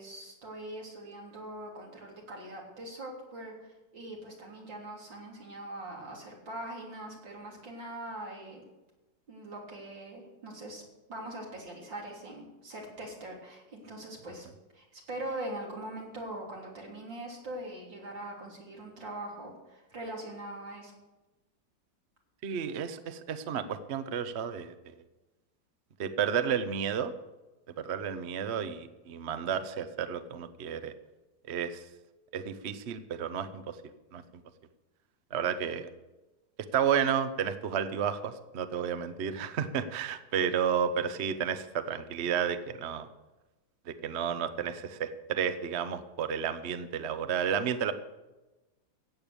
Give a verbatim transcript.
Estoy estudiando control de calidad de software y pues también ya nos han enseñado a hacer páginas, pero más que nada eh, lo que nos es, vamos a especializar es en ser tester. Entonces pues espero en algún momento cuando termine esto eh, llegar a conseguir un trabajo relacionado a eso. Sí, es, es, es una cuestión, creo yo, de, de, de perderle el miedo, de perderle el miedo y, y mandarse a hacer lo que uno quiere. Es, es difícil, pero no es imposible, no es imposible. La verdad que está bueno, tenés tus altibajos, no te voy a mentir, pero, pero sí tenés esa tranquilidad de que no, de que no, no tenés ese estrés, digamos, por el ambiente laboral. El ambiente laboral